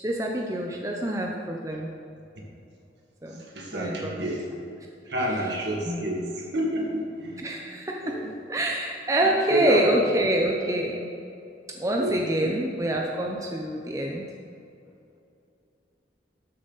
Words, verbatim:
She's Abigail. She doesn't have problem. So It's no problem. Abigail. Hannah show skills. Okay, okay, okay. Once again, we have come to the end.